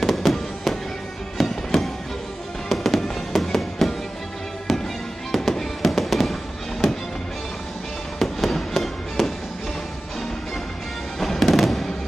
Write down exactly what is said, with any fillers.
(no speech)